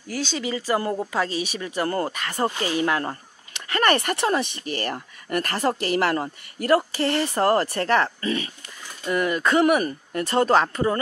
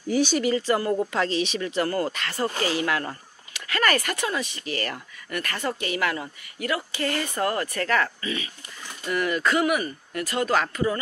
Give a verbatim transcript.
이십일 점 오 곱하기 이십일 점 오 다섯 개 이만 원. 하나에 사천 원씩이에요. 다섯 개 이만 원. 이렇게 해서 제가 어, 금은 저도 앞으로는